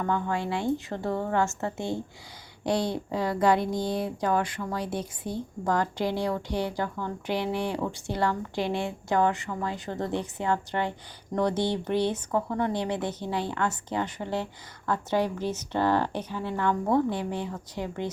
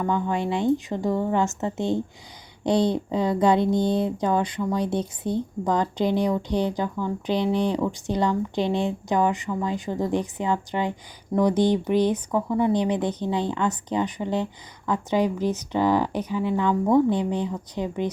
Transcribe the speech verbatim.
নামা হয় নাই, শুধু রাস্তাতেই এই গাড়ি নিয়ে যাওয়ার সময় দেখছি, বা ট্রেনে উঠে যখন ট্রেনে উঠছিলাম ট্রেনে যাওয়ার সময় শুধু দেখছি আত্রাই নদী, ব্রিজ, কখনো নেমে দেখি নাই। আজকে আসলে আত্রাই ব্রিজটা এখানে নামবো, নেমে হচ্ছে ব্রিজ